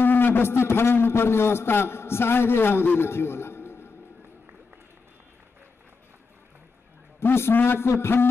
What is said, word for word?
बस्ती फलाउनु पर्ने अवस्था सायदै आउँदैन थियो होला। पुस माघको